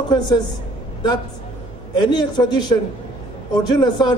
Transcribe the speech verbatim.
consequences that any extradition of Julian Assange